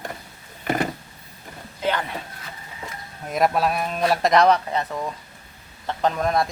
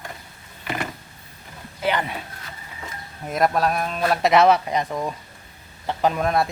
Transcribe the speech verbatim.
Ayan. Mahirap walang, walang taghawak. Ayan, so takpan muna natin.